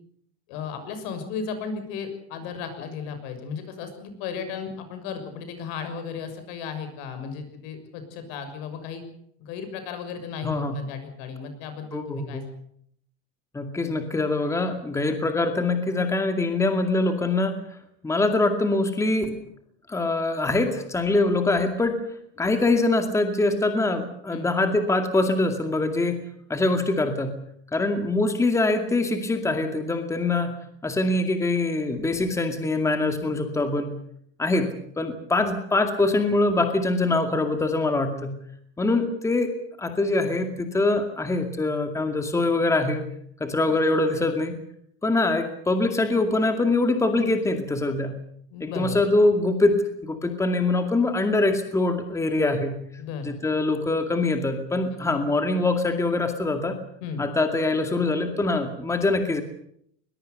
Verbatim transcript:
अ, आपल्या संस्कृतीचा पण तिथे आदर राखला गेला पाहिजे. म्हणजे कसं असतं, की पर्यटन आपण करतो, पण तिथे घाण वगैरे असं काही आहे का? म्हणजे तिथे स्वच्छता किंवा मग काही गैरप्रकार वगैरे तर नाही हां, होत ना त्या हां. ठिकाणी? मग त्याबद्दल हो, तुम्ही हो, काय हो. सांगाल? नक्कीच, नक्कीच. आता बघा गैरप्रकार तर नक्कीच काय माहिती इंडियामधल्या लोकांना मला तर वाटतं मोस्टली अ, आहेत चांगले लोकं आहेत, पण काही-काही जण असतात जे असतात ना अ, दहा ते पाच टक्के असतात बघा जे अशा गोष्टी करतात. कारण मोस्टली जे आहेत ते शिक्षित आहेत. एकदम त्यांना असं नाही आहे की काही बेसिक सेन्स नाही आहे, मॅनर्स म्हणू शकतो आपण. आहेत, पण पाच पाच टक्के मुळं बाकीच्यांचं नाव खराब होतं असं मला वाटतं. म्हणून ते आता जे आहे तिथं आहेत अ, काय म्हणतात सोय वगैरे आहे. कचरा वगैरे एवढा दिसत नाही. पण हां, एक पब्लिकसाठी ओपन आहे, पण एवढी पब्लिक येत नाही तिथं सध्या. एकदम असा बरोबर. तो गुपित गुपित पण नाही म्हणून आपण अंडर एक्सप्लोर्ड एरिया आहे. बरं. जिथं लोकं कमी येतात. पण हां, मॉर्निंग वॉकसाठी वगैरे असतात आता. हं. आता आता यायला सुरू झालेत. पण हां, मजा नक्कीच